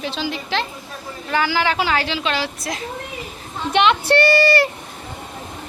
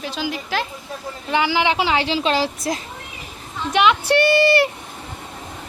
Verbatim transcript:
পেছন দিকটায় রান্নার এখন আয়োজন করা হচ্ছে। যাচ্ছি।